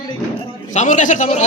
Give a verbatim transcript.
समोर काय सर समोर